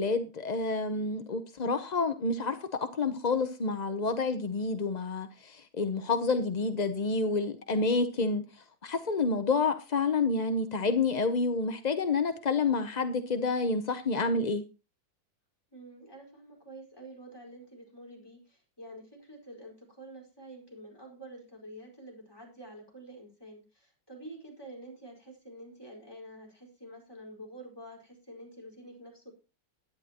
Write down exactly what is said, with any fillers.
ولاد آمم، وبصراحة مش عارفة أتأقلم خالص مع الوضع الجديد ومع المحافظة الجديدة دي والأماكن، وحاسة إن الموضوع فعلًا يعني تاعبني أوي، ومحتاجة إن أنا أتكلم مع حد كده ينصحني أعمل إيه. إمم، أنا فاهمة كويس أوي الوضع اللي أنتِ بتمُرّي بيه، يعني فكرة الانتقال نفسها يمكن من أكبر التغييرات اللي بتعدّي على كل إنسان، طبيعي جدًا إن أنتِ هتحسّي إن أنتِ قلقانة، هتحسّي مثلًا بغُربة، هتحسّي إن أنتِ روتينِك نفسه